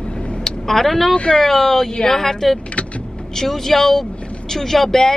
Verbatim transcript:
I don't know, girl. You yeah. don't have to choose your choose your bad